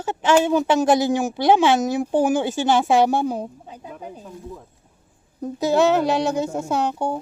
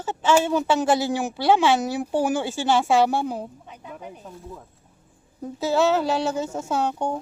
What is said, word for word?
Bakit ayaw mong tanggalin yung laman, yung puno isinasama mo? Para isang buhat. Hindi ah, lalagay sa sako.